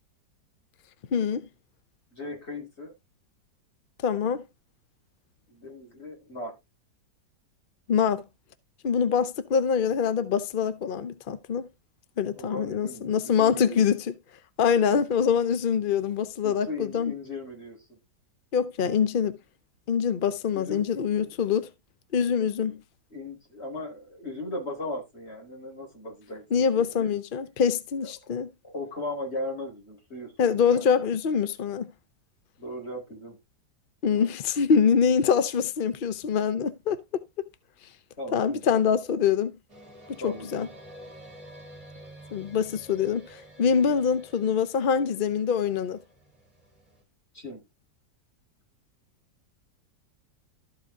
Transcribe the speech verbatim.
Hı, C. Kayısı. tamam. Denizli nar. Nar. Şimdi bunu bastıklarına göre herhalde basılarak olan bir tatlı. Öyle O tahmin zaman ediyorum. Nasıl, üzüm, nasıl üzüm mantık diyorsun. yürütüyor? Aynen. O zaman üzüm diyorum. Yoksa Basılarak inci, buradan. incir mi diyorsun? Yok ya, incir. İncir basılmaz. İncir Üzüm, uyutulur. Üzüm üzüm. inci, ama üzümü de basamazsın yani. Ne- Nasıl basacaksın? Niye basamayacağız? Pestin işte. O kıvama gelmez üzüm. Suyu He, suyu doğru cevap bırakmaz. üzüm mü sonra? Doğru cevap üzüm. Hmm. Neyin tasmasını yapıyorsun bende? Tamam, bir Tamam. tane daha soruyorum. Bu çok Sor güzel. bakalım. Şimdi basit soruyorum. Wimbledon turnuvası hangi zeminde oynanır? Çin.